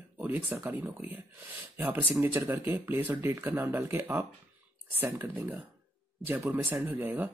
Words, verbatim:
और एक सरकारी नौकरी है। यहाँ पर सिग्नेचर करके प्लेस और डेट का नाम डाल के आप सेंड कर देंगे, जयपुर में सेंड हो जाएगा।